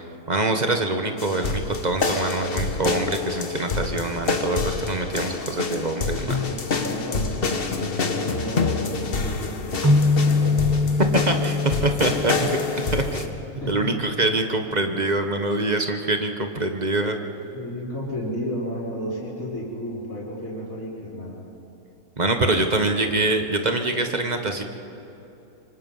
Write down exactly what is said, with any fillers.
Mano, vos eras el único, el único tonto, mano, el único hombre que sentía natación, mano. Todo el resto nos metíamos en cosas de hombres, mano. El único genio incomprendido, hermano Díaz, un genio incomprendido. Incomprendido, mano, doscientos de I Q para comprender con inglés, mano. Mano, pero yo también llegué, yo también llegué a estar en natación.